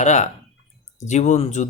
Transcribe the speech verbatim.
তারা জীবন যুদ্ধ